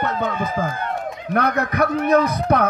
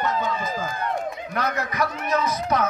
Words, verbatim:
Pagbabusta. Nagakanyang spa.